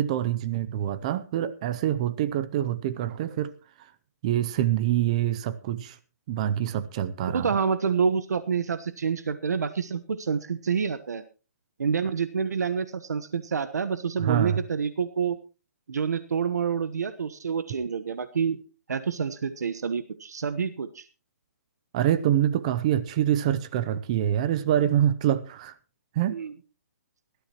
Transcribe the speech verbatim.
तो ओरिजिनेट हुआ था, फिर ऐसे होते करते होते करते फिर ये सिंधी ये सब कुछ बाकी सब चलता वो तो रहा। हाँ, मतलब लोग उसको अपने हिसाब से चेंज करते रहे, बाकी सब कुछ संस्कृत से ही आता है। इंडिया में जितने भी लैंग्वेज सब संस्कृत से आता है, बस उसे बोलने के हाँ तरीकों को जो ने तोड़ मरोड़ दिया तो उससे वो चेंज हो गया, बाकी है तो संस्कृत से ही सभी कुछ, सभी कुछ। अरे तुमने तो काफी अच्छी रिसर्च कर रखी है यार इस बारे में, मतलब है। हम्म।